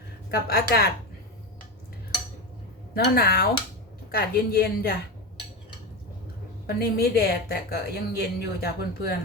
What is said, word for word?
กับอากาศหนาวหนาวอากาศเย็นๆจ้ะวันนี้มีแดดแต่ก็ยังเย็นอยู่จ้ะเพื่อนๆ